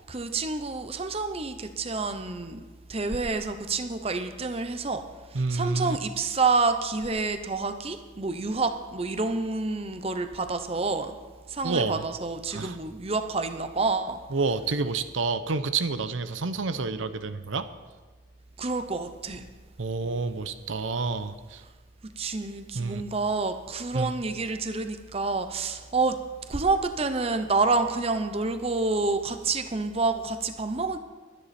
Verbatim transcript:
그 친구 삼성이 개최한 대회에서 그 친구가 일 등을 해서 음. 삼성 입사 기회 더하기 뭐 유학 뭐 이런 거를 받아서 상을 우와. 받아서 지금 뭐 유학 가 있나 봐. 우와, 되게 멋있다. 그럼 그 친구 나중에서 삼성에서 일하게 되는 거야? 그럴 것 같아. 오, 멋있다. 그치, 음. 뭔가 그런 음. 얘기를 들으니까 어 고등학교 때는 나랑 그냥 놀고 같이 공부하고 같이 밥 먹은